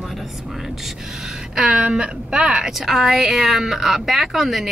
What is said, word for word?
A lot of swatch. Um, but I am uh, back on the